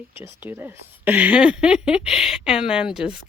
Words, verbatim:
just do this. And then just